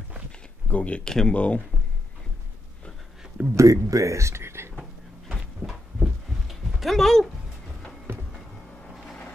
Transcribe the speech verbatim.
Go get Kimbo, the big bastard. Kimbo!